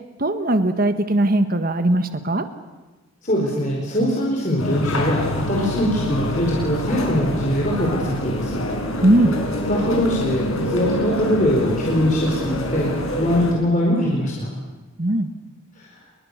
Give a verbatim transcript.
どんな具体的な変化がありましたか？そうですね。操作ミスの減少や新しい機器の定着が早くなる事例が報告されています。うん。スタッフ同士で活躍のトラブルを共有しやすくなって、不安や戸惑いも減りました。うん。